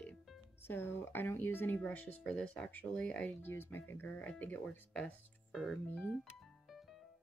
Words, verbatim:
So I don't use any brushes for this actually. I use my finger. I think it works best for me.